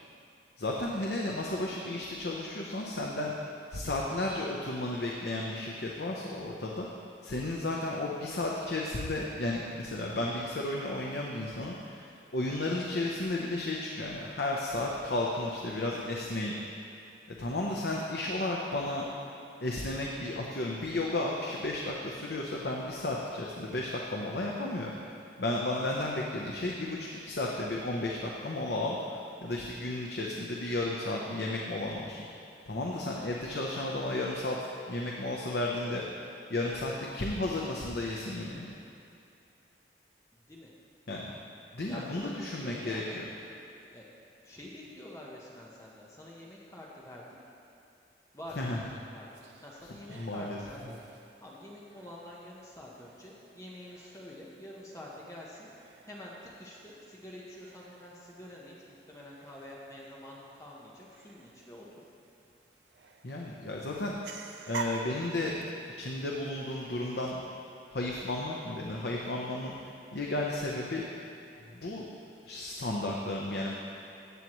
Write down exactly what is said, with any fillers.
Zaten hele hele masa başı bir işte çalışıyorsan, senden saatlerce oturmanı bekleyen bir şirket varsa ortada, senin zaten o bir saat içerisinde, yani mesela ben bilgisayar oyunu oynayan bir insanım, oyunların içerisinde bile şey çıkıyor yani, her saat kalkın işte biraz esneyin. E tamam da sen iş olarak bana esnemek bir atıyorum, bir yoga akışı beş dakika sürüyorsa ben bir saat içerisinde beş dakika mola yapamıyorum. Ben benden beklediği şey bir buçuk iki saatte bir on beş dakika mola al ya da işte günün içerisinde bir yarım saat bir yemek molan olsun. Tamam da sen evde çalışan adama yarım saat yemek molası verdiğinde yarım saatte kim hazır masada yesin? Değil mi? Yani, değil mi? Bunu da düşünmek gerekiyor. Evet. Şey bekliyorlar resmen senden. Sana yemek kartı verdim. Var. Ha, sana yemek kartı verdim. Abi yemek molandan yarım saat önce yemeğini söyle. Yarım saate gelsin. Hemen tıkıştı. Sigara içiyorsan hemen sigara iç. Muhtemelen kahve yapmaya zaman kalmayacak. Suyunu iç ve otur. Yani ya zaten e, benim de içinde bulunduğum durumdan hayıflanmak mı denir? Hayıflanmanın yegane sebebi bu standartlarım yani.